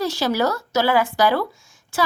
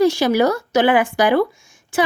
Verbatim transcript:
విషయంలో తుల రాశి వారు